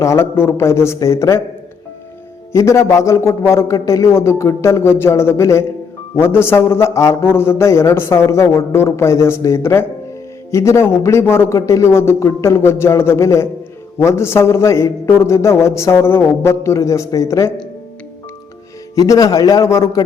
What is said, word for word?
ನಾಲ್ಕುನೂರು ರೂಪಾಯಿ ಇದೆ ಸ್ನೇಹಿತರೆ. ಇದರ ಬಾಗಲಕೋಟೆ ಮಾರುಕಟ್ಟೆಯಲ್ಲಿ ಒಂದು ಕ್ವಿಂಟಲ್ ಗೋಂಜಾಳದ ಬೆಲೆ ಒಂದು ಸಾವಿರದ ಆರುನೂರರಿಂದ ಎರಡು ಸಾವಿರದ ಒಂದೂರು ರೂಪಾಯಿ ಇದೆ ಸ್ನೇಹಿತರೆ. ಇದರ ಹುಬ್ಬಳ್ಳಿ ಮಾರುಕಟ್ಟೆಯಲ್ಲಿ ಒಂದು ಕ್ವಿಂಟಲ್ ಗೋಂಜಾಳದ ಬೆಲೆ ಒಂದು ಸಾವಿರದ ಎಂಟುನೂರದಿಂದ ಒಂದು ಸಾವಿರದ ಒಂಬತ್ತು ನೂರು ಇದೆ ಸ್ನೇಹಿತರೆ. ಇದರ ಹಳ್ಯಾಳ ಮಾರುಕಟ್ಟೆ